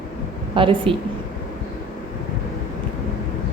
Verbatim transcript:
அரிசி